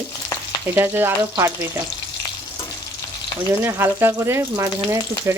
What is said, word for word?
এটা যে আরও ফাটবে, এটা ওই জন্য হালকা করে মাঝখানে একটু ছেড়ে